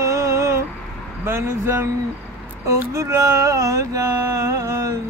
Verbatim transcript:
Ben sen olduracağız.